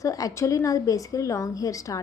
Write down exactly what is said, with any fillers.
so actually నాది basically long hair start